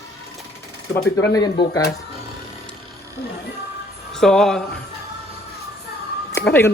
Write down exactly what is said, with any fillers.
So, papicturan na yan bukas. So, kapag